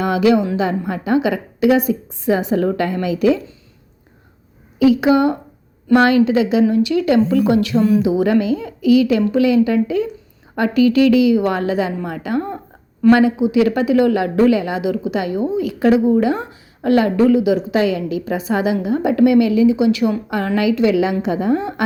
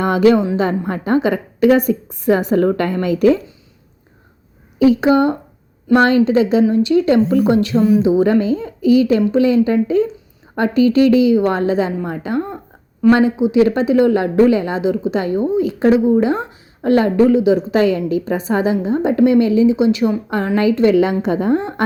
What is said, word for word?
అలాగే ఉందన్నమాట. కరెక్ట్గా సిక్స్ అసలు టైం అయితే. ఇక మా ఇంటి దగ్గర నుంచి టెంపుల్ కొంచెం దూరమే. ఈ టెంపుల్ ఏంటంటే టీటీడీ వాళ్ళదన్నమాట. మనకు తిరుపతిలో లడ్డూలు ఎలా దొరుకుతాయో ఇక్కడ కూడా లడ్డూలు దొరుకుతాయండి ప్రసాదంగా. బట్ మేము వెళ్ళింది కొంచెం నైట్ వెళ్ళాం కదా,